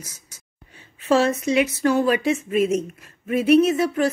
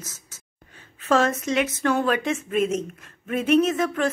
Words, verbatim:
First, let's know what is breathing. Breathing is a process